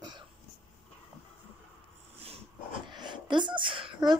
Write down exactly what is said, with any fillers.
This is really